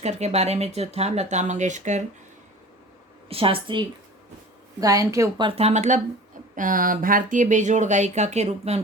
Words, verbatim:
के बारे में जो था, लता मंगेशकर शास्त्रीय गायन के ऊपर था, मतलब भारतीय बेजोड़ गायिका के रूप में